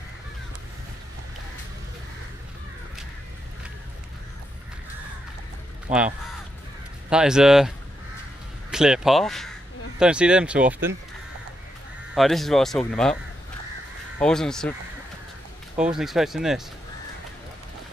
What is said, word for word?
Wow, that is a clear path. Yeah. Don't see them too often. Alright, this is what I was talking about. I wasn't, I wasn't expecting this.